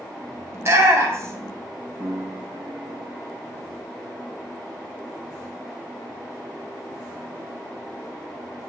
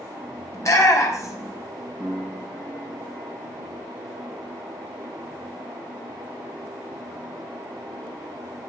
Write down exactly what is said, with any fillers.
Ass!